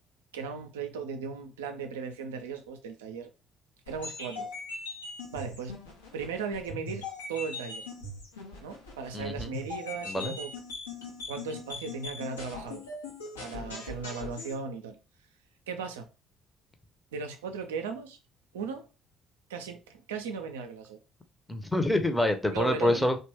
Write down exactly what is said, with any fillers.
que era un proyecto de, de un plan de prevención de riesgos del taller. Éramos cuatro. Vale, pues primero había que medir todo el taller, ¿no? Para saber uh-huh. las medidas, vale. cuánto espacio tenía cada trabajador, para hacer una evaluación y tal. ¿Qué pasa? De los cuatro que éramos, uno casi, casi no venía a clase. Vaya, te pone el profesor